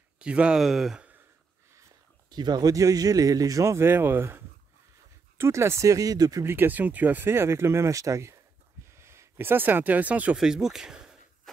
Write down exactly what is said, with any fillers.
qui va, euh, qui va rediriger les, les gens vers euh, toute la série de publications que tu as fait avec le même hashtag. Et ça, c'est intéressant sur Facebook.